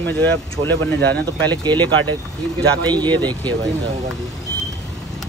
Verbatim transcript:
में जो है अब छोले बनने जा रहे हैं तो पहले केले काटे जाते हैं। ये देखिए भाई साहब,